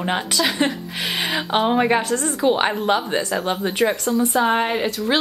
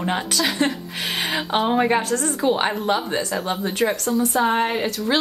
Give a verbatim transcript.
Nut. Oh my gosh, this is cool. I love this. I love the drips on the side. It's really